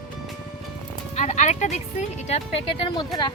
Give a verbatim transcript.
আর আরেকটা দেখছি এটা প্যাকেটের মধ্যে রাখা